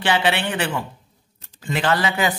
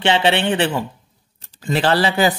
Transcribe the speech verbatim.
क्या करेंगे, देखो निकालना क्या